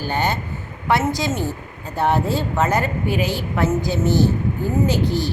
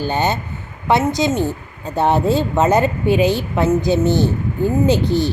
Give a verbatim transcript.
பஞ்சமி, அதாவது வளர்ப்பிறை பஞ்சமி இன்னைக்கு.